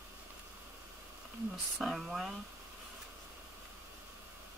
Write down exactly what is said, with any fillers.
the same way.